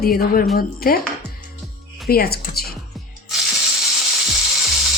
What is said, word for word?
দিয়ে দেবো এর মধ্যে পেঁয়াজ কুচি।